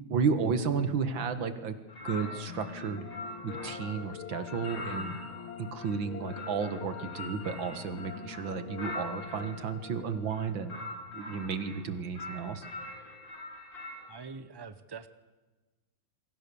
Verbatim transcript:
Were you always someone who had, like, a good structured routine or schedule in including, like, all the work you do, but also making sure that you are finding time to unwind and you maybe even doing anything else? I have def